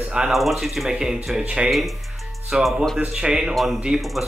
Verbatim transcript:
And I wanted to make it into a chain. So I bought this chain on Depop